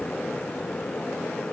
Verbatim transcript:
(no speech)